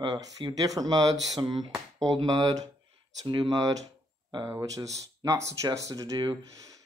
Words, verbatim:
a few different muds, some old mud, some new mud, uh, which is not suggested to do.